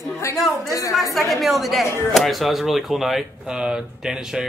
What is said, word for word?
I know, this is my second meal of the day. Alright, so that was a really cool night. Uh, Dan and Shay